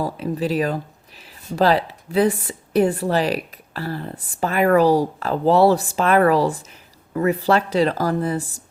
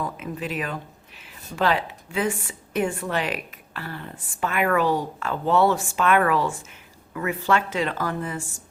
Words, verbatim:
in video, but this is like a spiral, a wall of spirals reflected on this